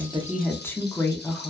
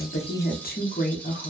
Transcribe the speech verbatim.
but he had too great a heart.